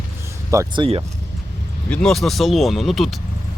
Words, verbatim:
Так, це є. Відносно салону, ну тут